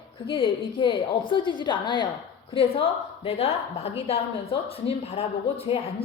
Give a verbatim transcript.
그게 이게 없어지질 않아요. 그래서 내가 막이다 하면서 주님 바라보고 죄 안